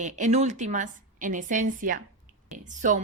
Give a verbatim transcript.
En últimas, en esencia, somos